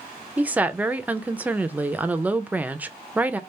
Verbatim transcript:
He sat very unconcernedly on a low branch right